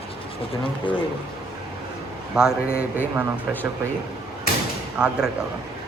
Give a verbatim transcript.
పొద్దునకు బాగా రెడీ అయిపోయి మనం ఫ్రెష్ అప్ అయ్యి ఆగ్రాకి వెళ్దాం.